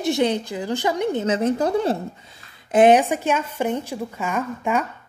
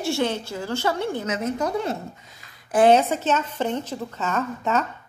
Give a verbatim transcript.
Gente, eu não chamo ninguém, mas vem todo mundo. É essa aqui é a frente do carro, tá?